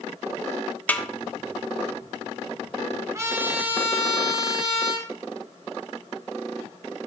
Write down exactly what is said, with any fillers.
(no speech)